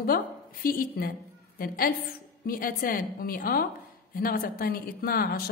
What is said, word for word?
في اثنان، إذن ألف مئتان ومئة هنا غتعطيني اثنا عشر